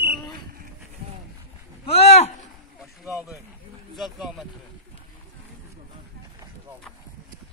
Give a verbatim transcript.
Başını aldın. Güzel kıyametli.